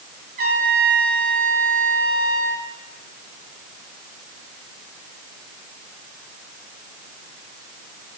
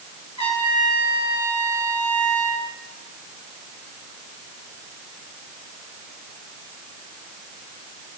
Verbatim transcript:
(no speech)